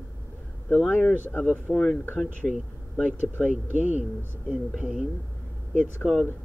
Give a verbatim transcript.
The liars of a foreign country like to play games in pain. It's called